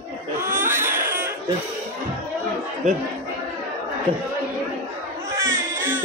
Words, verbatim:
Good. Good. Good.